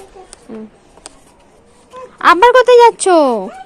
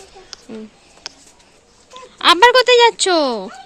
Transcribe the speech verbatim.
আবার কোথায় যাচ্ছো?